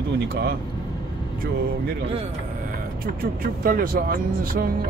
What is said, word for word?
도니까 쭉 내려가겠습니다. 네, 쭉쭉쭉 달려서 안성